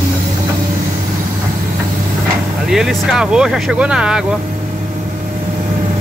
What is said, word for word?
Ali ele escavou, já chegou na água, ó.